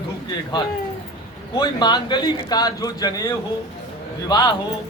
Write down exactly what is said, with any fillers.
के घर कोई मांगलिक कार्य हो, जनेऊ हो, विवाह हो,